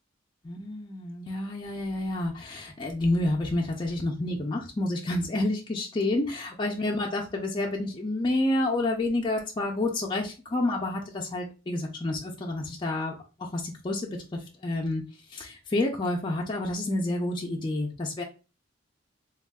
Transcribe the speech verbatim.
Hm, ja, ja, ja, ja, ja. Äh, die Mühe habe ich mir tatsächlich noch nie gemacht, muss ich ganz ehrlich gestehen, weil ich mir immer dachte, bisher bin ich mehr oder weniger zwar gut zurechtgekommen, aber hatte das halt, wie gesagt, schon des Öfteren, dass ich da, auch was die Größe betrifft, ähm, Fehlkäufe hatte, aber das ist 'ne sehr gute Idee. Das wär